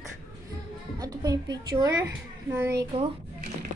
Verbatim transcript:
Ito pa yung picture nanay ko.